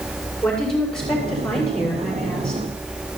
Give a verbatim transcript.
What did you expect to find here? I asked.